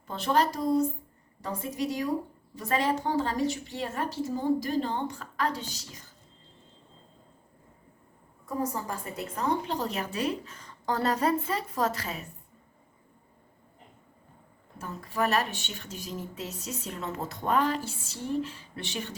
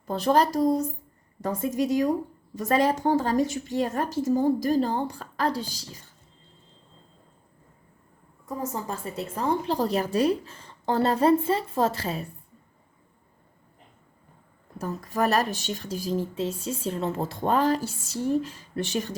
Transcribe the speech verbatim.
Bonjour à tous! Dans cette vidéo, vous allez apprendre à multiplier rapidement deux nombres à deux chiffres. Commençons par cet exemple. Regardez, on a vingt-cinq fois treize. Donc voilà le chiffre des unités ici, c'est le nombre trois. Ici, le chiffre